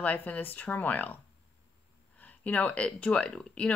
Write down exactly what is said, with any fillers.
life in this turmoil. You know, it, do I, you know,